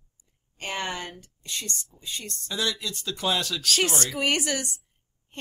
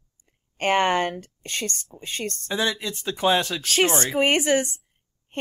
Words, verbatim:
And she's, she's... And then it, it's the classic she story. She squeezes